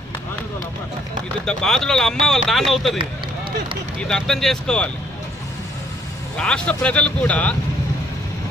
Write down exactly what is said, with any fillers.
ఇది బాధల అమ్మ వాళ్ళ నాన్న అవుతుంది. ఇది అర్థం చేసుకోవాలి. రాష్ట్ర ప్రజలు కూడా